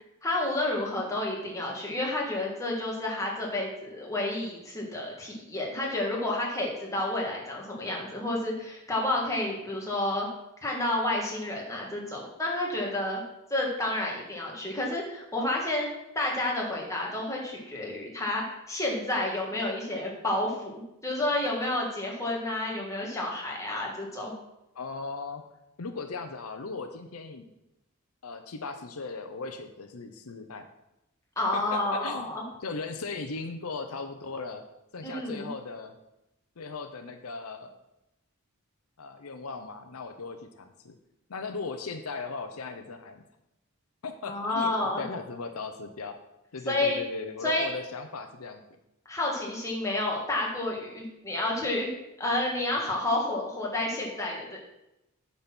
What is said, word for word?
他无论如何都一定要去，因为他觉得这就是他这辈子唯一一次的体验。他觉得如果他可以知道未来长什么样子，或是搞不好可以，比如说看到外星人啊这种，那他觉得这当然一定要去。可是我发现大家的回答都会取决于他现在有没有一些包袱，比如说有没有结婚啊，有没有小孩啊这种。哦，如果这样子哈，如果我今天呃七八十岁了，我会选择是试试看。哦，就人生已经过差不多了，剩下最后的、嗯、最后的那个呃愿望嘛，那我就会去尝试。那那如果我现在的话，我现在人生还很长，哦，对，把直播早死掉。对对对对对，所以我的想法是这样子。好奇心没有大过于你要去呃，你要好好活活在现在的这